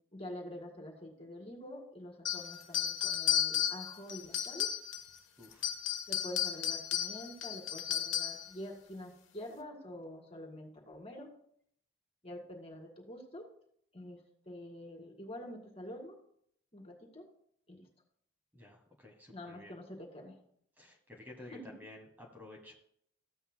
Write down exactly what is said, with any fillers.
Ya le agregas el aceite de olivo y lo sazonas también con el ajo y la sal. Uf. Le puedes agregar pimienta, le puedes agregar hier finas hierbas o solamente romero, ya dependerá de tu gusto. Este, igual lo metes al horno un ratito y listo. Ya, okey, Nada más que superbién. no se te queme. Que fíjate de que también aprovecho